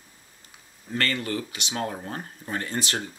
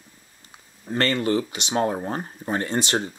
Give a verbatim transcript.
main loop, the smaller one. You're going to insert it